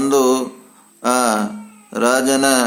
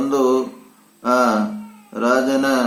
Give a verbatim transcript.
ರಾಜನ